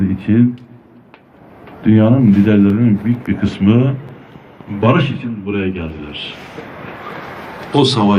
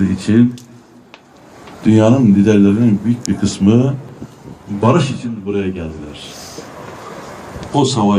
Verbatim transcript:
için dünyanın liderlerinin büyük bir kısmı barış için buraya geldiler. O savaş